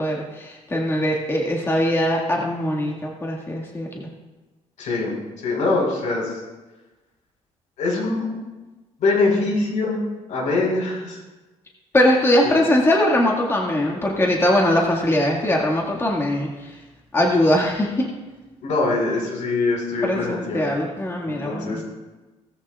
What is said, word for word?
poder tener e- esa vida armónica, por así decirlo. Sí, sí, no, o sea, es, es un beneficio a medias. Pero estudias Sí, presencial o remoto también, porque ahorita, bueno, la facilidad de estudiar remoto también ayuda. no, eh, eso sí, estoy presencial. Presencial. Ah, mira, Entonces, bueno.